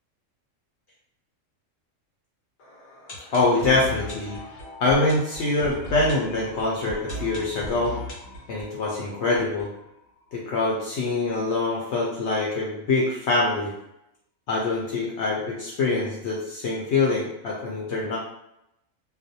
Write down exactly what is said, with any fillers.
Oh, definitely. I went to a Ben and Ben concert a few years ago, and it was incredible. The crowd singing along felt like a big family. I don't think I've experienced the same feeling at an interna-